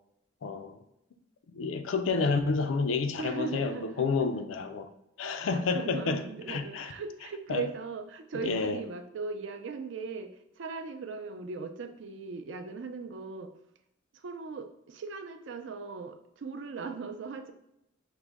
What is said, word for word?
어, 예, 커피 한잔 하면서 한번 얘기 잘 해보세요. 그 공무원분들하고. 그래서 저희끼리 예, 막 또 이야기한 게 차라리 그러면 우리 어차피 야근하는 거 서로 시간을 짜서 조를 나눠서 하자.